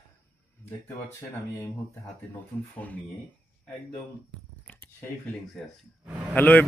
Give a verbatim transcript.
দেখতে পাচ্ছেন আমি এই মুহূর্তে হাতে নতুন ফোন নিয়ে একদম সেই ফিলিংসে আছি। হ্যালো